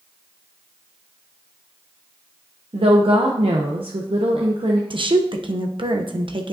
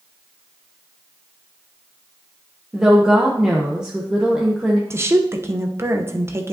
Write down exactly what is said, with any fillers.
Though God knows, with little inclination to shoot the king of birds and take